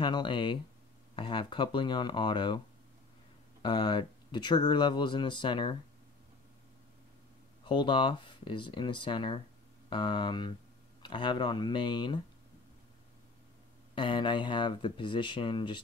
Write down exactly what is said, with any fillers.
panel A, I have coupling on auto. Uh, the trigger level is in the center. Hold off is in the center. Um, I have it on main. And I have the position just